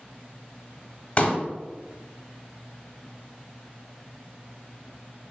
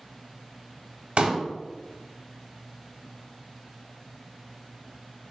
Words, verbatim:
(no speech)